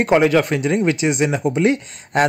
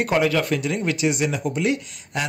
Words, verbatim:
College of Engineering, which is in Hubli, and